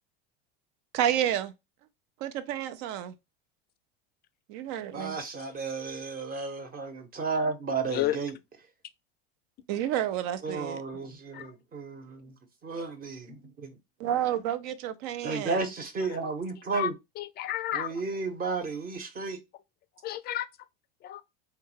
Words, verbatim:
Kyle, put your pants on. You heard me. I shot that motherfucking time by that gate. You heard what I said. Oh, funny. No, go get your pants. Like, that's the shit how we play. Well, everybody, we straight.